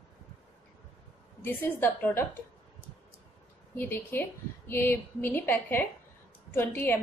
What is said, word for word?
This is the product. ये देखिए, ये मिनी पैक है, ट्वेंटी एम